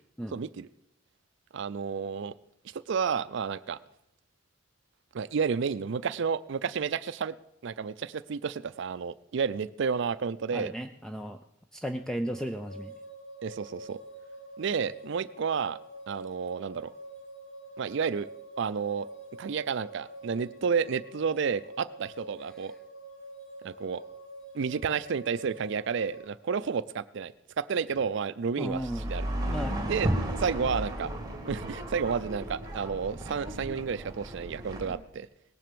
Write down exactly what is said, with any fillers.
うん、そう見てる。あのー、一つは、まあなんか、まあ、いわゆるメインの昔の、昔めちゃくちゃ喋っ、なんかめちゃくちゃツイートしてたさ、あの、いわゆるネット用のアカウントで。あるね。あの、下に一回炎上するでおなじみ。え、そうそうそう。で、もう一個は、あのー、なんだろう。まあ、いわゆる、あのー、鍵屋かなんか、ネットで、ネット上で会った人とか、こう、なんかこう、身近な人に対する鍵垢で、これほぼ使ってない。使ってないけど、まあ、ログインはしてある。で、最後はなんか、最後マジなんか、あの、さん、よにんぐらいしか通してないアカウントがあって、